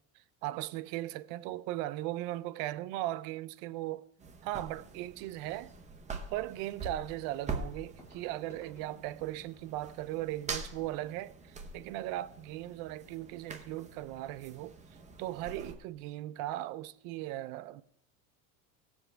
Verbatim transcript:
आपस में खेल सकते हैं, तो कोई बात नहीं, वो भी मैं उनको कह दूंगा। और गेम्स के वो, हाँ बट एक चीज है, पर गेम चार्जेस अलग होंगे, क्योंकि अगर ये आप डेकोरेशन की बात कर रहे हो अरेंजमेंट्स वो अलग है, लेकिन अगर आप गेम्स और एक्टिविटीज इंक्लूड करवा रहे हो तो हर एक गेम का उसकी